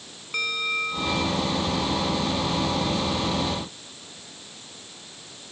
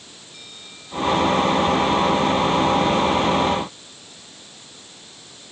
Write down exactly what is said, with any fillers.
(no speech)